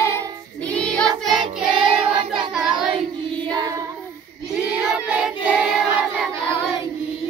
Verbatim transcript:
ndio pekee watakaoingia, ndio pekee watakaoingia.